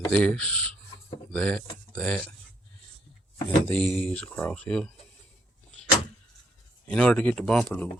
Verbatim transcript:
this, that, that, and these across here in order to get the bumper loose.